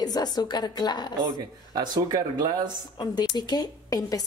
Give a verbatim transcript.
Es azúcar glass. Ok, azúcar glass. Dice que empezó